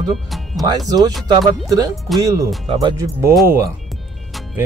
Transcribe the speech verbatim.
Mas hoje estava tranquilo, estava de boa.